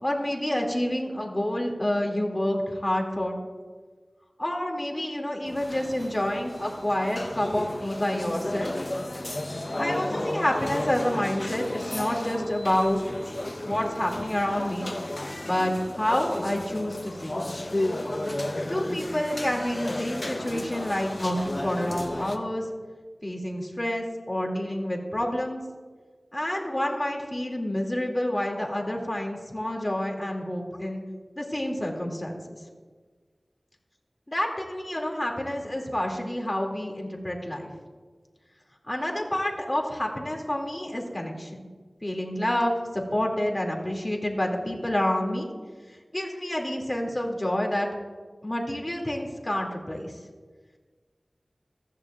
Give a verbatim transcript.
or maybe achieving a goal uh, you worked hard for, or maybe you know even just enjoying a quiet cup of tea by yourself. I also see happiness as a mindset. It's not just about what's happening around me, but how I choose to see it. Two people can be in the same situation, like working for long hours, facing stress, or dealing with problems, and one might feel miserable while the other finds small joy and hope in the same circumstances. That definitely, you know, happiness is partially how we interpret life. Another part of happiness for me is connection. Feeling loved, supported, and appreciated by the people around me gives me a deep sense of joy that material things can't replace.